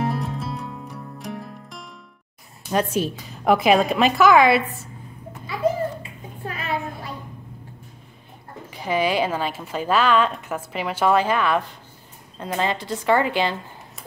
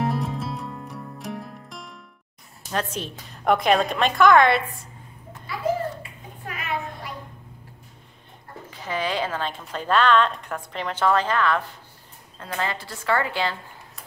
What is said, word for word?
Let's see. Okay, look at my cards. I think it's not like... Okay, and then I can play that, because that's pretty much all I have. And then I have to discard again.